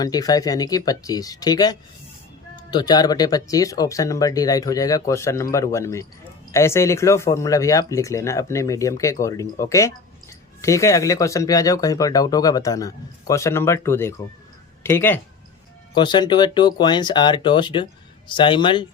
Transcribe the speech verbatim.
Twenty five यानी कि पच्चीस। ठीक है, तो चार बटे पच्चीस ऑप्शन नंबर डी राइट हो जाएगा क्वेश्चन नंबर वन में। ऐसे ही लिख लो, फॉर्मूला भी आप लिख लेना अपने मीडियम के अकॉर्डिंग। ओके, ठीक है, अगले क्वेश्चन पे आ जाओ, कहीं पर डाउट होगा बताना। क्वेश्चन नंबर टू देखो। ठीक है, क्वेश्चन टू है टू कॉइन्स आर टॉस्ड साइमल